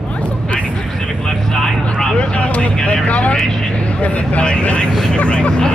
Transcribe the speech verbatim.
ninety-two Civic left side, Rob Stokley got air information. ninety-nine Civic right side.